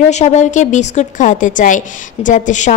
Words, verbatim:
সবাইকে বিস্কুট খাওয়াতে চায় যাতে